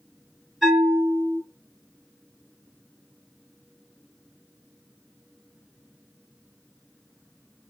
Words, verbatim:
(no speech)